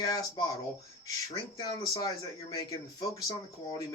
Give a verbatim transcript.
gas bottle, shrink down the size that you're making, focus on the quality.